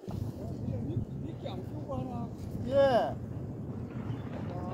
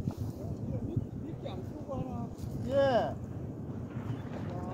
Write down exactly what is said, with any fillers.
미끼 안 쓰고 하나. 예.